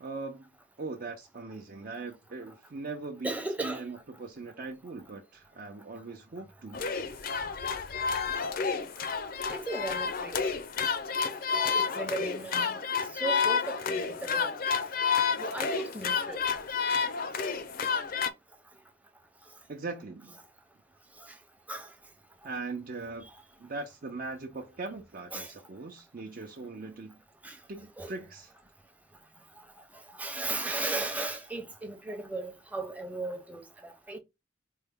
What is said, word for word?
Uh, oh, that's amazing. I've, I've never been seen an octopus in a tide pool, but I've always hoped to. It's a wonderful Mediterranean, so perfectly intertwined. You are it neutral. Exactly. And uh, that's the magic of camouflage, I suppose. Nature's own little tick tricks. It's incredible how ever those adaptations